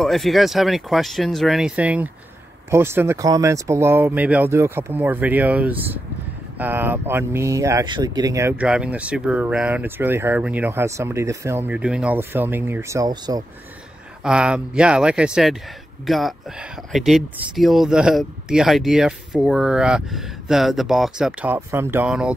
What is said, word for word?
If you guys have any questions or anything, post in the comments below. Maybe I'll do a couple more videos uh, on me actually getting out driving the Subaru around. It's really hard when you don't have somebody to film. You're doing all the filming yourself. So um, yeah, like I said, got I did steal the the idea for uh, the the box up top from Donald.